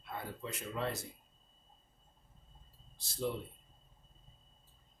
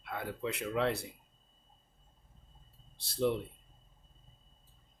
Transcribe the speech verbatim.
Hide the pressure rising slowly.